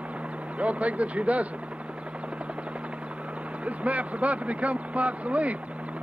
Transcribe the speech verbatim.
Don't think that she doesn't. This map's about to become obsolete.